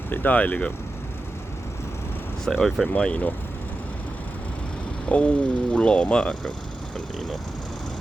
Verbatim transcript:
ได้ได้เลยครับใส่อ้อยไฟไหม้เนาะโอ้หล่อมากครับอันนี้เนาะ